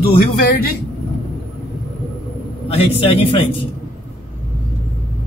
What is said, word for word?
do Rio Verde, a gente segue em frente.